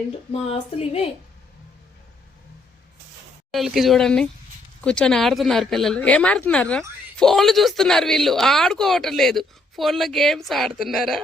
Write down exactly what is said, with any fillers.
మా ఆస్తులు ఇవే. పిల్లలకి చూడండి కూర్చొని ఆడుతున్నారు పిల్లలు. ఏం ఆడుతున్నారా? ఫోన్లు చూస్తున్నారు వీళ్ళు, ఆడుకోవటం లేదు, ఫోన్లో గేమ్స్ ఆడుతున్నారా?